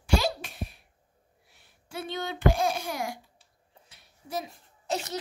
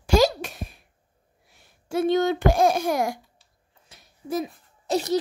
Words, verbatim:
pink, then you would put it here. Then if you